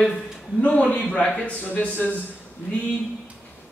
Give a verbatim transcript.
with no only brackets. So this is the